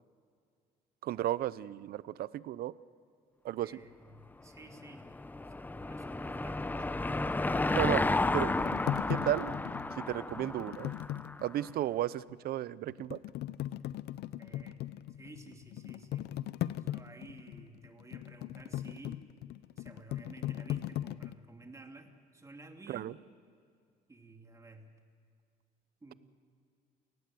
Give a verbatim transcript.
con drogas y narcotráfico, ¿no? Algo así. Sí, sí. Bueno, ¿qué tal si te recomiendo una? ¿Has visto o has escuchado de Breaking Bad? Eh, sí, sí, sí, sí, sí. Yo ahí te voy a preguntar si, o sea, bueno, obviamente la viste como para recomendarla. Yo la vi. Claro. Y a ver,